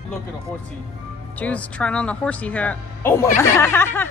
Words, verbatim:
Look at a horsey. Drew's uh, trying on a horsey hat. Oh my god!